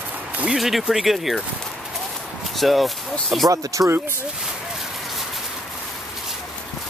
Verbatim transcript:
we usually do pretty good here. So I brought the troops.